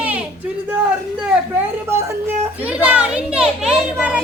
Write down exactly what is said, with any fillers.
ചുരിദാറിന്റെ പേര് പറഞ്ഞു ചുരിദാറിന്റെ പേര് പറഞ്ഞു